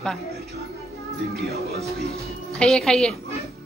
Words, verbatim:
खाइए खाइए।